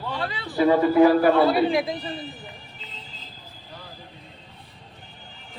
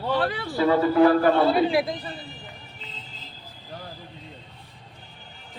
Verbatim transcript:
Shrimati Priyanka Mallick.